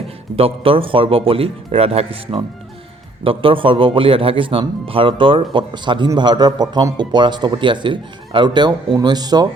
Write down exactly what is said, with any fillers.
Doctor Sarvepalli Radhakrishnan. Doctor Sarvepalli Radhakrishnan ভাৰতৰ স্বাধীন ভাৰতৰ প্ৰথম উপ ৰাষ্ট্ৰপতি আছিল আৰু তেওঁ ঊনৈছশ